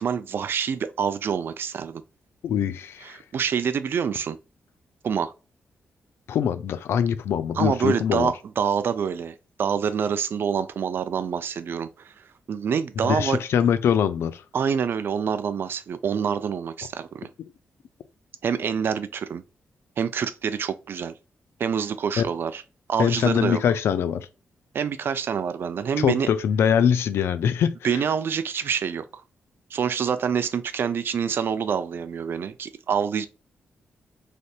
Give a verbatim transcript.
Ben vahşi bir avcı olmak isterdim. Uy. Bu şeyleri biliyor musun? Puma. Puma da. Hangi puma ama? Bir Ama sürü böyle puma dağ, var. dağda böyle. Dağların arasında olan pumalardan bahsediyorum. Ne dağ Nesli var? tükenmekte olanlar. Aynen öyle onlardan bahsediyorum. Onlardan olmak isterdim ya. Hem ender bir türüm. Hem kürkleri çok güzel. Hem hızlı Hem, koşuyorlar. hem Avcıları da senden birkaç yok. tane var. Hem birkaç tane var benden. Hem Çok beni yoksun. Değerlisin yani. beni avlayacak hiçbir şey yok. Sonuçta zaten neslim tükendiği için insanoğlu da avlayamıyor beni. Ki avlay